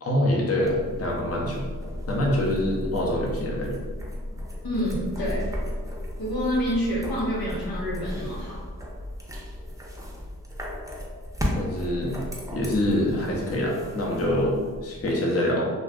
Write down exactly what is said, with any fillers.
哦，也对了，打南半球，南半球就是澳洲、纽西兰那里。嗯，对。不过那边雪况就没有像日本那么好。但是也是还是可以啊，那我们就可以下次再聊。